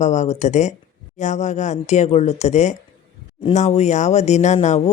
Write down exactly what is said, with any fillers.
ಆರಂಭವಾಗುತ್ತದೆ, ಯಾವಾಗ ಅಂತ್ಯಗೊಳ್ಳುತ್ತದೆ, ನಾವು ಯಾವ ದಿನ ನಾವು